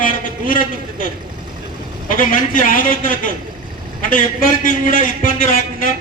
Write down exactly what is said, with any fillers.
దూరదృష్టితో ఒక మంచి ఆలోచనతో అంటే ఎవ్వరికి కూడా ఇబ్బంది రాకుండా